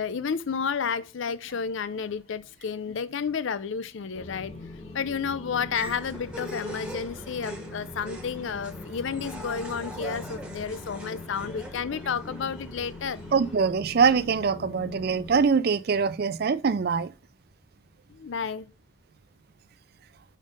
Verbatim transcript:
Uh, even small acts like showing unedited skin, they can be revolutionary, right? But you know what? I have a bit of emergency. Uh, uh, something uh, event is going on here, so there is so much sound. We can we talk about it later? Okay, okay, sure. We can talk about it later. You take care of yourself and bye. Bye.